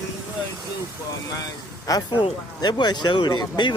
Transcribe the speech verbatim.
Afu hebu ashauri bei